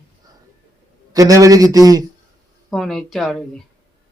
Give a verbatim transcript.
ਕਿੰਨੇ ਵਜੇ ਕੀਤੀ? ਪੌਣੇ ਚਾਰ ਵਜੇ।